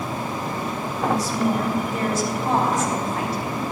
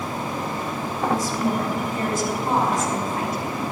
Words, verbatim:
Once more, there is a pause in the fighting.